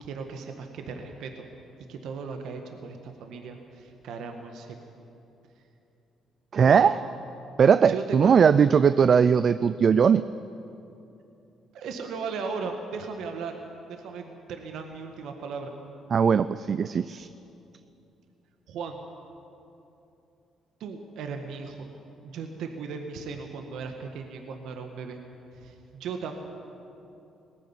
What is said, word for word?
quiero que sepas que te respeto y que todo lo que has hecho por esta familia caerá muy en seco. ¿Qué? Espérate, tú no me habías dicho que tú eras hijo de tu tío Johnny. Eso no vale ahora, déjame hablar, déjame terminar mis últimas palabras. Ah, bueno, pues sí que sí. Juan, tú eres mi hijo. Yo te cuidé en mi seno cuando eras pequeño y cuando eras un bebé. Yo también.